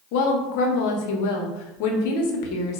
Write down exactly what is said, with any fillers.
Well, grumble as he will, when Venus appears